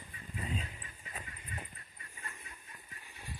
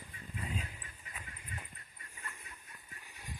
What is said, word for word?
Ayan.